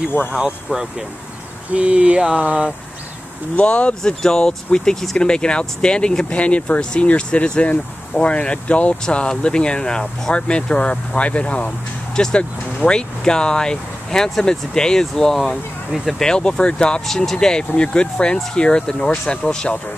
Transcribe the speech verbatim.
He were housebroken. He uh, loves adults. We think he's going to make an outstanding companion for a senior citizen or an adult uh, living in an apartment or a private home. Just a great guy, handsome as the day is long, and he's available for adoption today from your good friends here at the North Central Shelters.